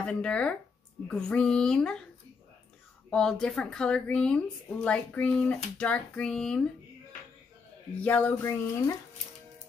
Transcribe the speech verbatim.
lavender, green, all different color greens, light green, dark green, yellow green,